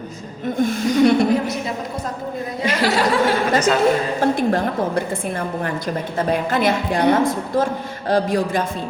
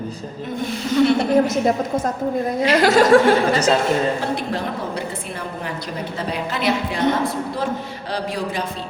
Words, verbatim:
Tapi masih dapat kok satu nilainya. Tapi satu, ya. Penting banget loh berkesinambungan. Coba kita bayangkan ya dalam struktur uh, biografi.